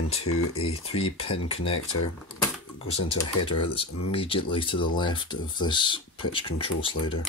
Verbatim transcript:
into a three pin connector. It goes into a header that's immediately to the left of this pitch control slider.